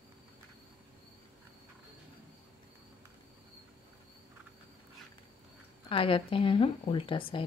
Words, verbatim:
आ जाते हैं हम उल्टा साइड।